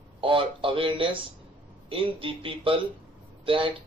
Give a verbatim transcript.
or awareness in the people that